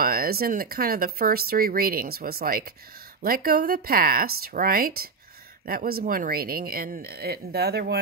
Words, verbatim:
was in the kind of the first three readings was like, let go of the past, right? That was one reading, and it, the other one